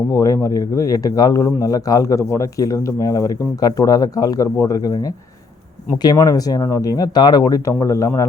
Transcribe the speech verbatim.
ரொம்ப ஒரே மாதிரி இருக்குது. எட்டு கால்களும் நல்ல கால் கருப்போட கீழேருந்து மேலே வரைக்கும் கட்டுவிடாத கால் கருப்போடு இருக்குதுங்க. முக்கியமான விஷயம் என்னென்னு பார்த்தீங்கன்னா தாடை கொடி தொங்கல் இல்லாமல்